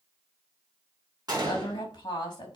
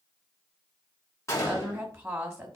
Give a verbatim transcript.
The other had paused at